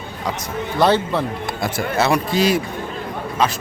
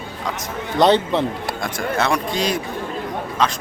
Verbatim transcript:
আচ্ছা, লাইভ বানি। আচ্ছা, এখন কি